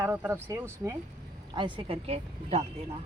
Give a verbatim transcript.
चारों तरफ से उसमें ऐसे करके डाल देना।